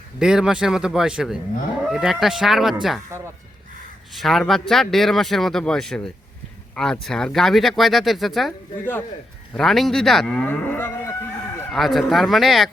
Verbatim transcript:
দেড় মাসের মতো বয়স হবে। এটা একটা ষাঁড় বাচ্চা, ষাঁড় বাচ্চা দেড় মাসের মতো বয়স হবে। আচ্ছা, আর গাভীটা কয় দাঁতের চাচা? রানিং দুই দাঁত। আচ্ছা, তার মানে